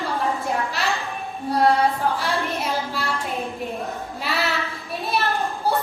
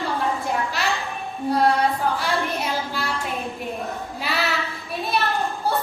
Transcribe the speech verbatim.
mengerjakan uh, soal di L K P D. Nah, ini yang